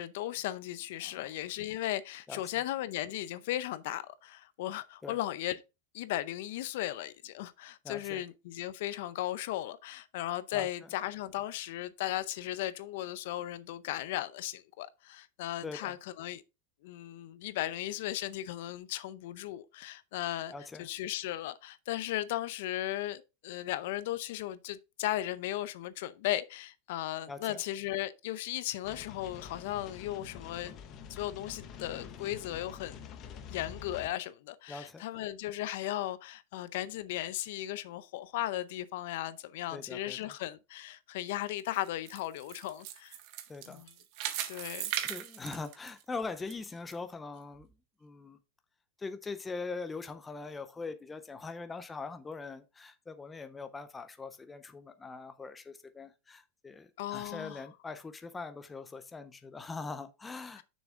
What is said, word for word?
都相继去世了，也是因为首先了解。他们年纪已经非常大了，我我对。姥爷一百零一岁了已经，就是了解。已经非常高寿了。然后再了解。加上当时大家其实在中国的所有人都感染了新冠，那对的。他可能嗯，一百零一岁身体可能撑不住，那就了解。去世了。但是当时，呃，两个人都去世，我就家里人没有什么准备。啊，了解。那其实又是疫情的时候，好像又什么所有东西的规则又很严格呀什么的。了解。他们就是还要，呃，赶紧联系一个什么火化的地方呀，怎么样，对其实的对的。是很很压力大的一套流程。对的。嗯，对。是，但是我感觉疫情的时候可能，嗯，这个这些流程可能也会比较简化，因为当时好像很多人在国内也没有办法说随便出门啊，或者是随便也甚至连哦。外出吃饭都是有所限制的。